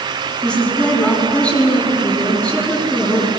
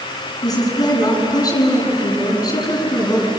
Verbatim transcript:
This is the bedrock of national agriculture, sugar, cocoa,